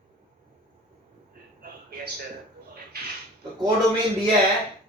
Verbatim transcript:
yes sir। तो codomain दिया है